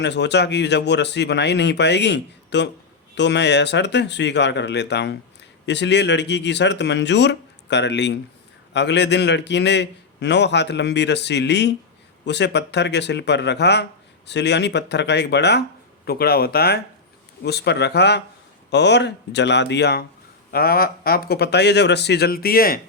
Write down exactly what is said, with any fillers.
ने सोचा कि जब वो रस्सी बनाई नहीं पाएगी तो तो मैं यह शर्त स्वीकार कर लेता हूँ, इसलिए लड़की की शर्त मंजूर कर ली। अगले दिन लड़की ने नौ हाथ लंबी रस्सी ली, उसे पत्थर के सिल पर रखा। सिल यानी पत्थर का एक बड़ा टुकड़ा होता है, उस पर रखा और जला दिया। आ, आपको पता ही है जब रस्सी जलती है